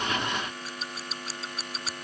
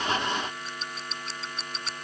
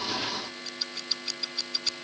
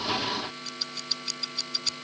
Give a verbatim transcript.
(no speech)